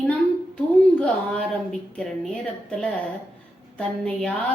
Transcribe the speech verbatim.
தினம் தூங்க ஆரம்பிக்கிற நேரத்துல தன்னை யார்